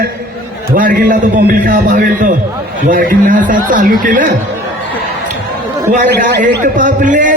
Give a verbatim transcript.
वाडगीला तो बॉम्बिल खा पावेल तो वाडगीला असा चालू केलं वाडगा एक पापले